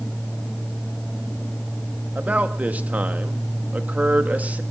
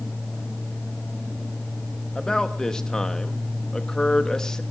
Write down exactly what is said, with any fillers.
About this time occurred a